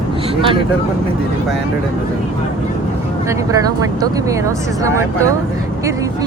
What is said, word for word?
एक लिटर पण नाही दिली, फाय हंड्रेड एम एल. आणि प्रणव म्हणतो की मी एरोसिसला म्हणतो की रिफिल